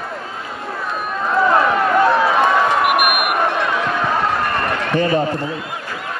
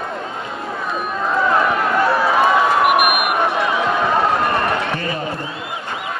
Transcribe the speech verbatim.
Hand off to the lead.